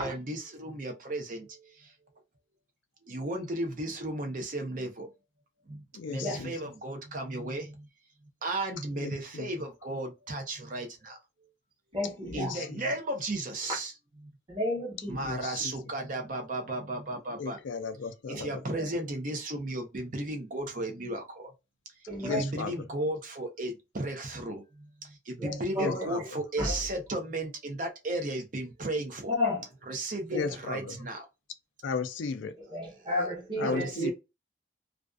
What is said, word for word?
in this room you are present, you won't leave this room on the same level. Yes. May the favor of God come your way, and may the favor of God touch you right now. Thank you, in yes. the name of Jesus. If you are present in this room, you'll be believing God for a miracle. You'll be believing God for a breakthrough. You'll be believing God for a settlement in that area you've been praying for. Receive it yes, right now. I receive it. I receive, I receive it.